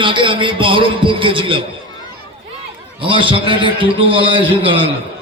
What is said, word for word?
আগে আমি বহরমপুর গেছিলাম, আমার সামনে একটা টোটোওয়ালা এসে দাঁড়ালো।